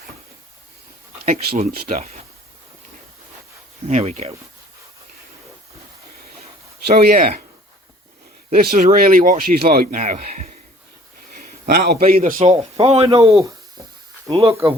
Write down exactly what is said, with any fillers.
Excellent stuff. There we go. So yeah, this is really what she's like now. That'll be the sort of final look of